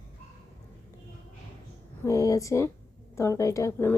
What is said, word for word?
হয়ে গেছে তরকারিটা। এখন আমি